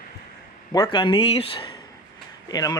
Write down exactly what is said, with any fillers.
work on these, and I'm